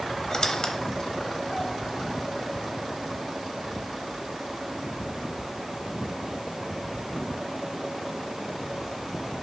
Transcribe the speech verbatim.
(no speech)